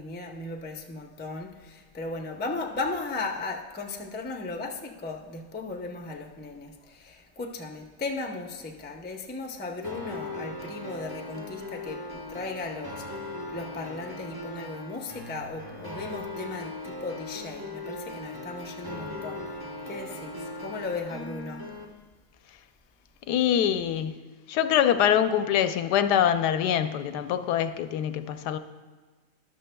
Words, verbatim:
A mí me parece un montón, pero bueno, vamos, vamos a, a concentrarnos en lo básico, después volvemos a los nenes. Escúchame, tema música. Le decimos a Bruno, al primo de Reconquista, que traiga los, los parlantes y ponga algo de música, o, o vemos tema de tipo D J. Me parece que nos estamos yendo un montón. ¿Qué decís? ¿Cómo lo ves a Bruno? Y yo creo que para un cumple de cincuenta va a andar bien, porque tampoco es que tiene que pasar